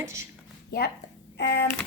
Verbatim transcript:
Yep. Um,